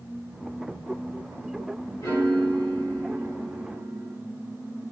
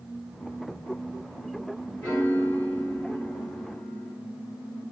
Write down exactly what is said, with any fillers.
(no speech)